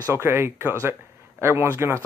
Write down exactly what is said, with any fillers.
It's okay, because everyone's going to